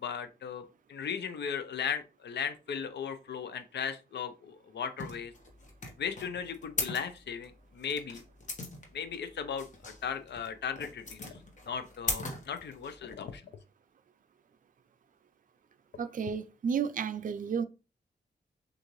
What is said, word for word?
but uh, in region where land landfill overflow and trash clog waterways, waste to energy could be life saving. Maybe maybe it's about uh, tar- uh, targeted use, not uh, not universal adoption. Okay, new angle. You